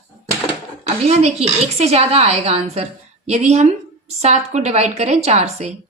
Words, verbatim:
अब यहाँ देखिए एक से ज्यादा आएगा आंसर यदि हम सात को डिवाइड करें चार से,